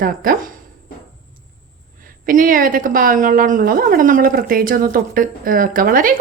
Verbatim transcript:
ഇതാക്കാം. പിന്നെ ഏതൊക്കെ ഭാഗങ്ങളിലാണുള്ളത് അവിടെ നമ്മൾ പ്രത്യേകിച്ച് ഒന്ന് തൊട്ട് വെക്കുക. വളരെ